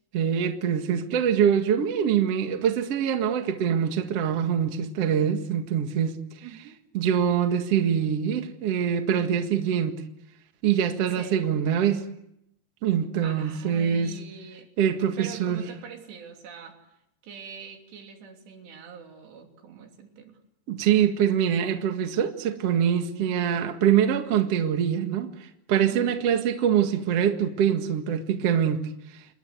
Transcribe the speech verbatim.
Eh, entonces, claro, yo, yo me animé, pues ese día no, porque tenía mucho trabajo, muchas tareas, entonces Ujú. yo decidí ir, eh, pero al día siguiente, y ya esta es la Sí. segunda vez. Entonces, Ay, el pero profesor, ¿cómo te ha parecido? O sea, ¿qué, qué les ha enseñado o cómo es el tema? sí, pues mira, el profesor se pone es que a, primero con teoría, ¿no? Parece una clase como si fuera de tu pensum prácticamente.